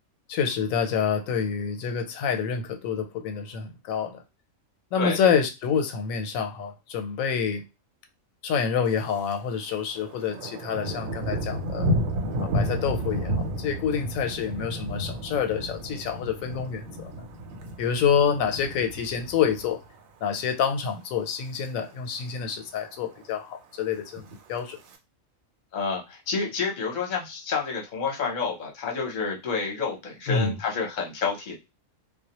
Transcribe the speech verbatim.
确实大家对于这个菜的认可度都普遍都是很高的。那么对。在食物层面上哈，准备涮羊肉也好啊，或者熟食，或者其他的像刚才讲的，啊，白菜豆腐也好，这些固定菜式有没有什么省事儿的小技巧或者分工原则呢？比如说哪些可以提前做一做，哪些当场做新鲜的用新鲜的食材做比较好之类的这种标准。呃，其实其实比如说像像这个铜锅涮肉吧，它就是对肉本身嗯。它是很挑剔。